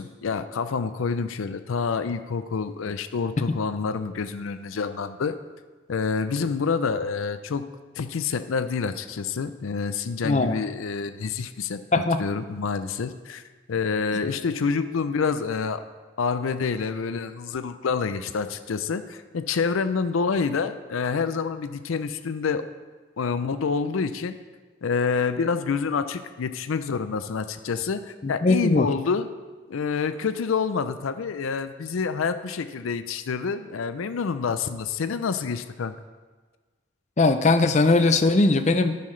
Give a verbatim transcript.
Ya kafamı koydum şöyle. Ta ilkokul, e, işte ortaokul anılarım gözümün önüne canlandı. E, bizim burada e, çok tekin semtler değil açıkçası. E, Sincan gibi Ha. e, nezih bir semtte oturuyorum maalesef. E, işte çocukluğum biraz e, arbedeyle böyle hınzırlıklarla geçti açıkçası. E, çevremden dolayı da e, her zaman bir diken üstünde e, moda olduğu için e, biraz gözün açık yetişmek zorundasın açıkçası. Ya iyi mi Mecbur. oldu? Ee, kötü de olmadı tabii. Ee, bizi hayat bu şekilde yetiştirdi. Ee, memnunum da aslında. Senin nasıl geçti kanka? Ya kanka sen öyle söyleyince benim